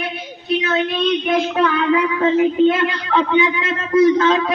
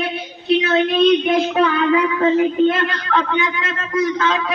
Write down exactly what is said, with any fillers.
जिन्होंने इस देश को आजाद करने के लिए अपना सब कुछ